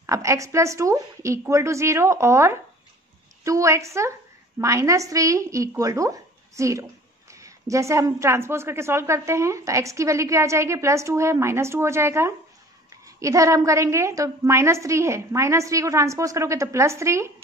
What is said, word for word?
अब x plus two equal to zero और to x minus three equal to zero. जैसे हम transpose करके सॉल्व करते हैं तो x की वैल्यू क्या आ जाएगी, प्लस टू है माइनस टू हो जाएगा। इधर हम करेंगे तो माइनस थ्री है, माइनस थ्री को ट्रांसपोज करोगे तो प्लस थ्री